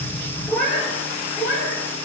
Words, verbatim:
(no speech)